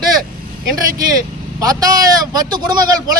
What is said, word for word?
இன்றைக்கு பத்தாயிரம் பத்து குடும்பங்கள்